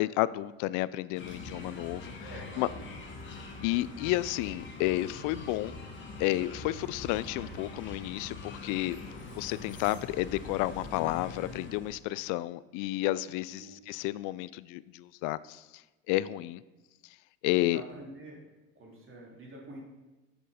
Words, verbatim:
adulta, né, aprendendo um idioma novo. Ma e e assim, eh, foi bom, eh, foi frustrante um pouco no início, porque você tentar apre eh, decorar uma palavra, aprender uma expressão e às vezes esquecer no momento de de usar, é ruim. Eh Para aprender, quando você lida com